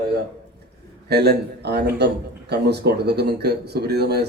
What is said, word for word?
Helen, ആനന്ദം, Kannur Scott, ഇതൊക്കെ നിങ്ങൾക്ക് സുപരിചിതമായ